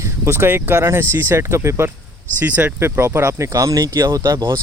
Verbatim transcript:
उसका एक कारण है सी सेट का पेपर। सी सेट पे प्रॉपर आपने काम नहीं किया होता है, बहुत